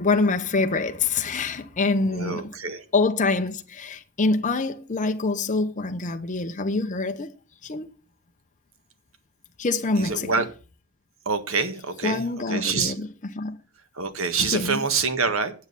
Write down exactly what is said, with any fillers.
one of my favorites in Okay. all times. And I like also Juan Gabriel. Have you heard him? He's from He's a Mexico. one. Okay, okay, Juan okay. She's Gabriel. Uh-huh. okay. She's a Yes. famous singer, right?